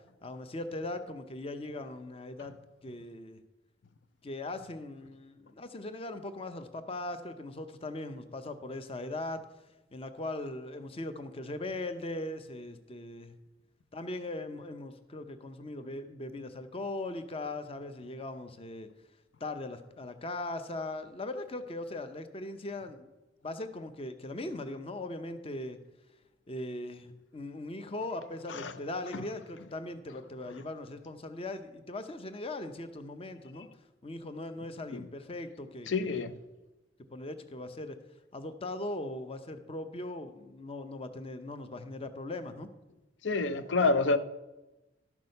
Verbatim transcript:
a una cierta edad como que ya llegan a una edad que, que hacen, hacen renegar un poco más a los papás. Creo que nosotros también hemos pasado por esa edad en la cual hemos sido como que rebeldes, este, también hemos, hemos, creo que consumido be- bebidas alcohólicas, a veces llegábamos eh, tarde a la, a la casa. La verdad creo que, o sea, la experiencia va a ser como que, que la misma, digamos, ¿no? Obviamente, eh, un, un hijo, a pesar de que te da alegría, creo que también te va, te va a llevar una responsabilidad y te va a hacer renegar en ciertos momentos, ¿no? Un hijo no, no es alguien perfecto que, Sí, que, que por el hecho que va a ser adoptado o va a ser propio, no, no va a tener, no nos va a generar problemas, ¿no? sí, claro, o sea,